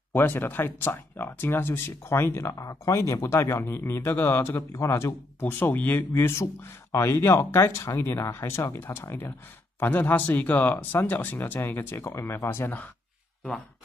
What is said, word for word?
不要写的太窄啊，尽量就写宽一点了啊。宽一点不代表你你这个这个笔画呢就不受约约束啊，一定要该长一点的还是要给它长一点的。反正它是一个三角形的这样一个结构，有没有发现呢？对吧？